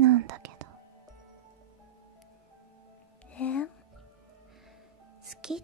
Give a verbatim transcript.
なんだけど。え？好きっ